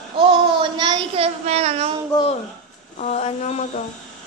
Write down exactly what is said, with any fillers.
Oo, nari ka na ng goal. Oh, ano mo to?